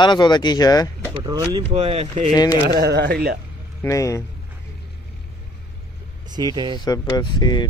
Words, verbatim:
बारह सौ का की है पेट्रोल नहीं पाया नहीं नहीं नहीं सीट है सब सीट